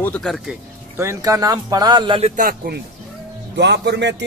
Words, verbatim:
खोद करके, तो इनका नाम पड़ा ललिता कुंड। द्वापर में